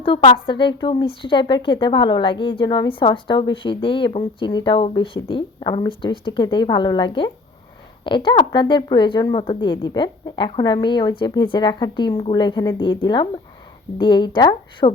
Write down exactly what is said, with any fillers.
তো পাস্তাটা একটু মিষ্টি টাইপের খেতে ভালো লাগে, এই জন্য আমি সসটাও বেশি দিই এবং চিনিটাও বেশি দিই। আমার মিষ্টি মিষ্টি খেতেই ভালো লাগে। এটা আপনাদের প্রয়োজন মতো দিয়ে দিবেন। এখন আমি ওই যে ভেজে রাখা ডিমগুলো এখানে দিয়ে দিলাম, দিয়ে এইটা